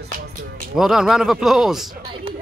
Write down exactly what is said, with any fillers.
Well done, round of applause.